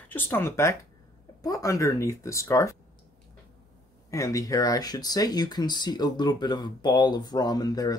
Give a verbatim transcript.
just on the back, but underneath the scarf. And the hair, I should say. You can see a little bit of a ball of ramen there